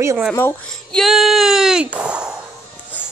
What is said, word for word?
Real ammo. Yay!